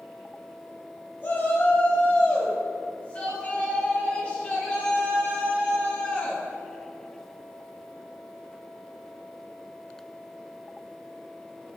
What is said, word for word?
(no speech)